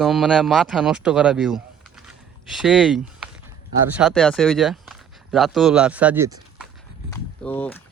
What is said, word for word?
তো মানে মাথা নষ্ট করা ভিউ সেই। আর সাথে আছে ওই যে রাতুল আর সাজিদ। তো